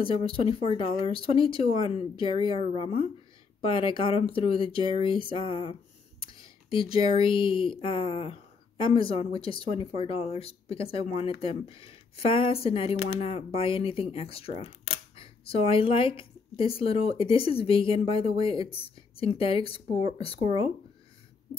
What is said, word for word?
It was twenty-four dollars, twenty-two dollars on Jerry or Rama, but I got them through the Jerry's, uh, the Jerry uh, Amazon, which is twenty-four dollars because I wanted them fast and I didn't want to buy anything extra. So I like this little, this is vegan by the way, it's synthetic squirrel.